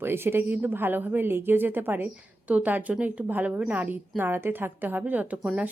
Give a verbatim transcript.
সেটা কিন্তু ভালোভাবে লেগেও যেতে পারে। তো তার জন্য একটু ভালোভাবে নাড়ি নাড়াতে থাকতে হবে যতক্ষণ না